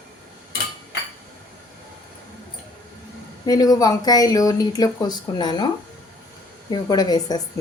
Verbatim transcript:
నేను వంకాయలు నీటిలో కోసుకున్నాను, ఇవి కూడా వేసేస్తున్నాను.